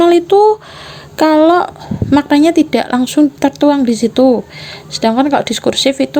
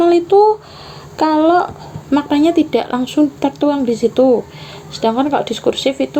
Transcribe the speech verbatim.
itu kalau maknanya tidak langsung tertuang di situ, sedangkan kalau diskursif itu